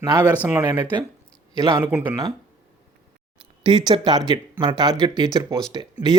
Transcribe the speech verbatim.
నా వెర్షన్లో నేనైతే ఇలా అనుకుంటున్నా. టీచర్ టార్గెట్, మన టార్గెట్ టీచర్ పోస్టే. డిఎస్